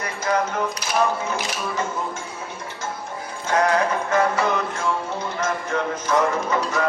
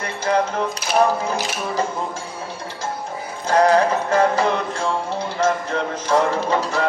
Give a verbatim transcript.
কালো আমি করব এক কালো যমুনা জল সর্বদা